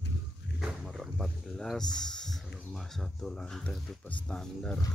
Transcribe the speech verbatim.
nomor empat belas, rumah satu lantai tipe standar.